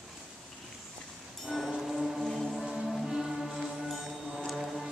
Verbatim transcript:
(no speech)